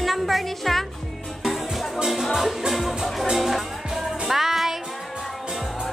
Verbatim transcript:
Number ni siya. Bye!